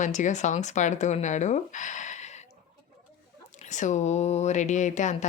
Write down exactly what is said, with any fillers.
మంచిగా సాంగ్స్ పాడుతూ ఉన్నాడు. సో రెడీ అయితే అంతా